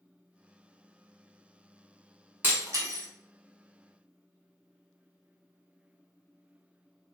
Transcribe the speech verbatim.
(no speech)